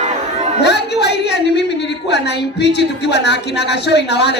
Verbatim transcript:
Mwangi wa Iria ni mimi nilikuwa na impeach tukiwa na akina Gachoi na wale